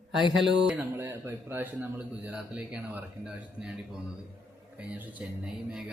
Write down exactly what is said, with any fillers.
Hi hello. നമ്മൾ അപ്പോൾ ഇപ്രാവശ്യം നമ്മൾ ഗുജറാത്തിലേക്കാണ് വർക്കിൻ്റെ ആവശ്യത്തിന് വേണ്ടി പോകുന്നത്. കഴിഞ്ഞ വർഷം ചെന്നൈ മേഘാലയ